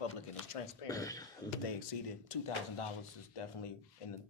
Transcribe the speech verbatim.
public and it's transparent. If they exceeded two thousand dollars, is definitely in the